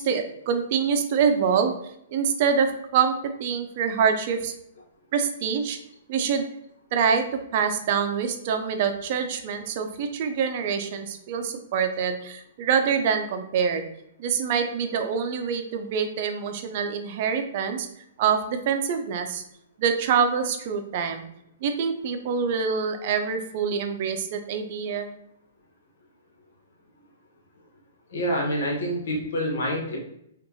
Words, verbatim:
to, continues to evolve, instead of competing for hardship's prestige, we should try to pass down wisdom without judgment so future generations feel supported rather than compared. This might be the only way to break the emotional inheritance of defensiveness that travels through time. Do you think people will ever fully embrace that idea? Yeah, I mean, I think people might